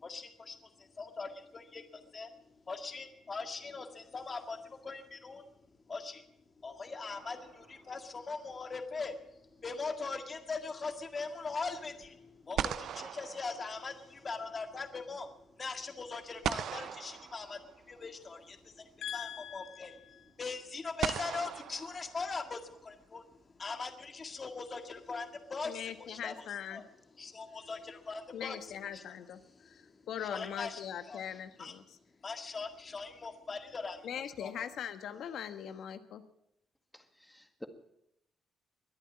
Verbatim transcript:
پاشین پاشین حسین تارگت کنین یک تا سه. پاشین پاشین حسین سام عباسی بکنین بیرون. پاشین. آقای احمد نوری پس شما معارفه به ما تارگت زدی و خواستی بهمون حال بدی. ما گفتیم چه کسی از احمد نوری برادرتر به ما نقش مذاکره کننده رو کشیدیم احمد نوری بیا بهش تارگت بزنیم بفهم ما مافیاییم. بنزین رو بزنه و تو کونش ما رو عباسی بکنه بیرون. احمد نوری که شو مذاکره کننده باکس مشتبه شو مذاکره کننده باکس. مرسی حسن جان. برو مازیار ترن شماست. من شا... شاهین مفبری دارم. مرسی حسن جان ببند دیگه مایکو.